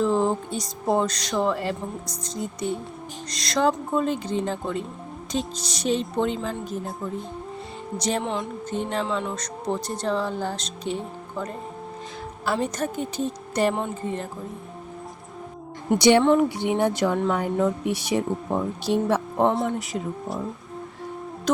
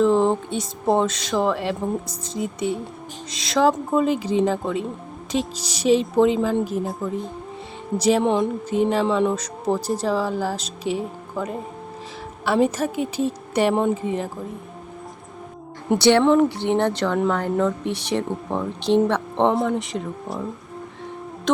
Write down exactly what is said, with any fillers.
চোখ, স্পর্শ এবং স্মৃতি সবগুলি ঘৃণা করি, ঠিক সেই পরিমাণ ঘৃণা করি যেমন ঘৃণা মানুষ পচে যাওয়া লাশকে করে। আমি থাকি ঠিক তেমন ঘৃণা করি। যেমন ঘৃণা জন্মায় নরপিসের উপর কিংবা অমানুষের উপর,